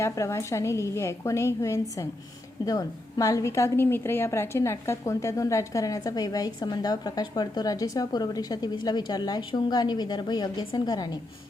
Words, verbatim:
या प्रवाशाने लिहिली आहे. कोणे? ह्युएन-त्संग. दोन. मालविकाग्निमित्र या प्राचीन नाटकात कोणत्या दोन राजघराण्याचा वैवाहिक संबंधावर प्रकाश पडतो? राज्यसेवा पूर्व परीक्षा तेवीसला विचारला आहे. शुंग आणि विदर्भ यज्ञसेन घराणे.